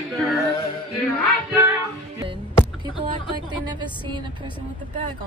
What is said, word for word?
People act like they never seen a person with a bag on.